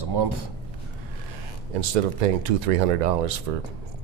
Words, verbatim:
a month instead of paying two, three hundred dollars for